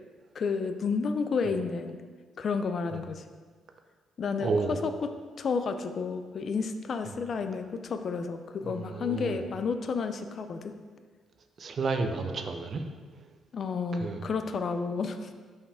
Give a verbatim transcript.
그 문방구에 있는 그런 거 말하는 거지. 나는 커서 어, 꽂혀가지고 그 인스타 슬라임에 꽂혀버려서 그거 막 한 개에 음, 만 오천 원씩 하거든. 슬라임이 만 오천 원을? 어, 그, 그렇더라고.